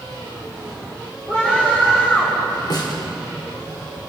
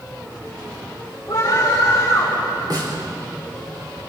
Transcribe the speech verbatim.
(no speech)